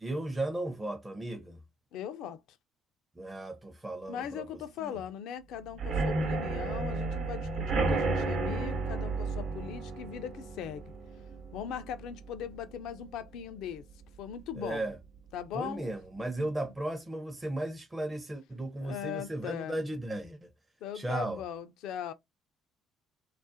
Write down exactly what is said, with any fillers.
Eu já não voto, amiga. Eu voto. Ah, tô falando Mas pra é o que eu tô você. falando, né? Cada um com a sua opinião, a gente não vai discutir porque a gente é amigo, cada um com a sua política e vida que segue. Vamos marcar pra gente poder bater mais um papinho desse, que foi muito bom. É, tá bom? Foi mesmo. Mas eu da próxima vou ser mais esclarecedor com você e Ah, você vai tá. mudar de ideia. Então tá Tchau. bom, tchau.